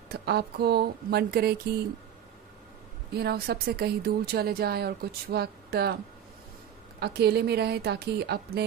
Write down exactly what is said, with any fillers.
तो आपको मन करे कि यू नो सबसे कहीं दूर चले जाएं और कुछ वक्त अकेले में रहें ताकि अपने